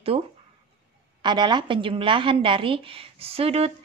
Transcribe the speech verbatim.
itu adalah penjumlahan dari sudut